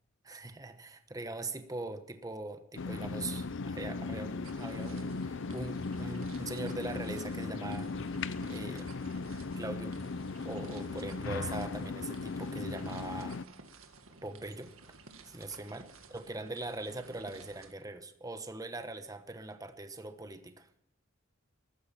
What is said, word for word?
Pero digamos, tipo, tipo, tipo, digamos, había, había, un, había un, un, un- un señor de la realeza que se llamaba eh, Claudio, o, o, por ejemplo estaba también ese tipo que se llamaba Pompeyo, si no estoy mal, pero que eran de la realeza, pero a la vez eran guerreros, o solo de la realeza, pero en la parte solo política.